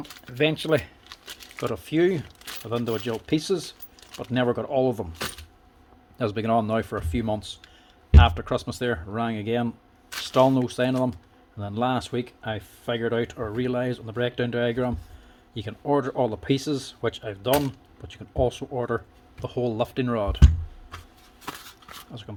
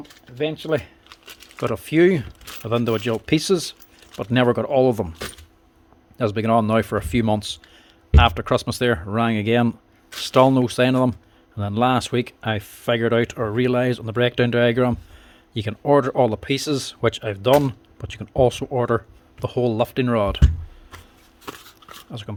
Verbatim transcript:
Eventually got a few of individual pieces, but never got all of them. As we get on now for a few months after Christmas there, rang again, still no sign of them. And then last week I figured out or realised on the breakdown diagram you can order all the pieces, which I've done, but you can also order the whole lifting rod. As you can